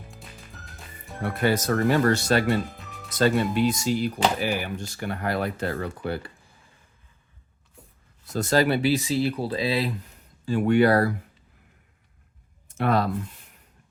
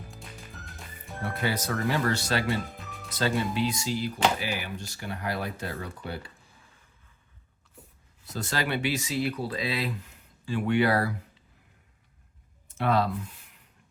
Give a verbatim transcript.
Okay, so remember segment segment B C equals A. I'm just going to highlight that real quick. So segment B C equal to A, and we are um,